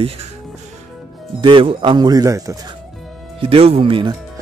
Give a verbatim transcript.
देव आंघोळीला येतात. ही देवभूमी आहे ना.